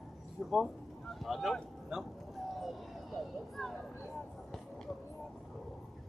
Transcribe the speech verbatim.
Your ball? Uh, no. No?